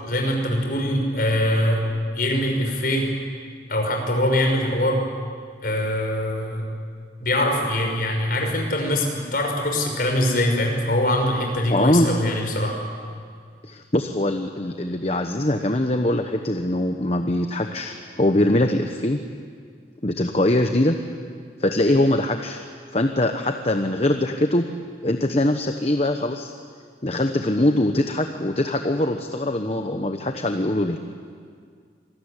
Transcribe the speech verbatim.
زي ما انت بتقول آه يرمي الإفيه، او حتى هو بيعمل حوار آه بيعرف ي- يعني عارف انت الناس بتعرف ترص الكلام ازاي، فاهم؟ فهو عنده الحتة دي كويس اه، قوي يعني بصراحة. بص هو ال- ال- اللي بيعززها كمان زي ما بقول لك حته انه ما بيضحكش، هو بيرمي لك الافيه بتلقائيه شديده، فتلاقيه هو ما ضحكش، فانت حتى من غير ضحكته انت تلاقي نفسك ايه بقى خلاص دخلت في المود وتضحك وتضحك اوفر وتستغرب ان هو هو ما بيضحكش على اللي بيقوله ليه.